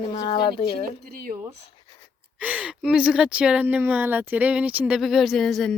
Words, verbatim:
Annem ağlatıyor. Müzik açıyor, annem ağlatıyor. Evin içinde bir görseniz anne.